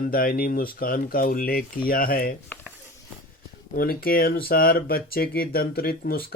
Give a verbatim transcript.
दायनी मुस्कान का उल्लेख किया है। उनके अनुसार बच्चे की दंतरित मुस्कान